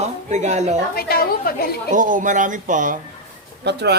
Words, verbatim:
Regalo? May tao pa galing. Oo, marami pa. Pa-try.